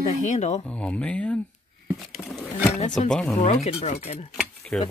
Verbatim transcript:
the handle. Oh man, and then this That's one's a bummer, broken, man. broken. Careful.